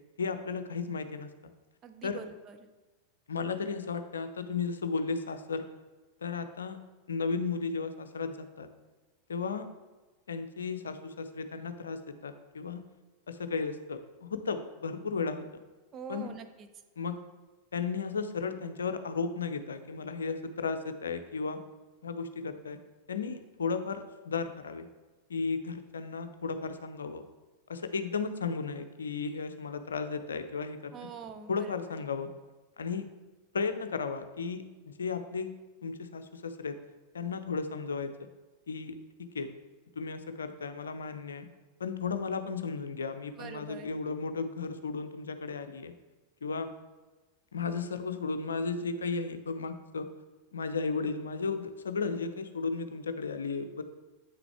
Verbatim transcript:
हे आपल्याला काहीच माहिती नसतं. अगदी तर बरोबर. मला तरी असं वाटतं, आता तुम्ही जसं बोलले सासर, तर आता नवीन मुली जेव्हा सासरात जातात, तेव्हा त्यांचे सासू-सासरे त्यांना त्रास देतात किंवा असं काही असतं. होतं, भरपूर वेळा होतं. पण हो, नक्कीच. मग त्यांनी असं सरळ त्यांच्यावर आरोप न घेता, की मला हे असं त्रास देत आहे किंवा ह्या गोष्टी करतायत. त्यांनी थोडंफार सुधार करावे, की घरच्यांना थोडंफार सांगावं. असं एकदमच सांगू नये, की हे असं मला त्रास देत आहे किंवा हे करत आहे. हो, थोडंफार बरोबर. सांगावं आणि प्रयत्न करावा, की जे आपले तुमचे सासू-सासरे आहेत, त्यांना थोडं समजवायचं, की "ठीक आहे, तुम्ही असं करताय, मला मान्य आहे. पण थोडं मला पण समजून घ्या. मी पण माझं बरोबर. एवढं मोठं घर सोडून तुमच्याकडे आली आहे किंवा माझं सर्व सोडून, माझं जे काही आहे प मागचं, माझे आई-वडील, माझं सगळं जे काही सोडून मी तुमच्याकडे आली आहे. ब